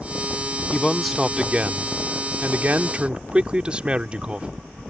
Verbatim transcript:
Ivan stopped again, and again turned quickly to Smerdjakov.